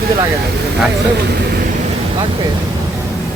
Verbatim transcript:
লাগে না। আচ্ছা লাগবে।